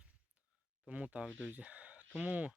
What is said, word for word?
Тому так, друзі. Тому